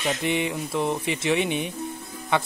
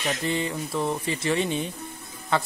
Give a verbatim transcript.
Jadi untuk video ini